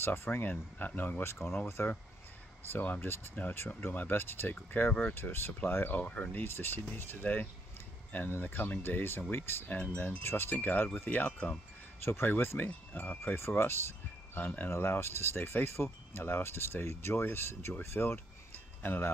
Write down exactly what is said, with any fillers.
suffering and not knowing what's going on with her. So I'm just you know, doing my best to take care of her, to supply all her needs that she needs today and in the coming days and weeks, and then trusting God with the outcome. So pray with me, uh, pray for us, and, and allow us to stay faithful, allow us to stay joyous and joy-filled, and allow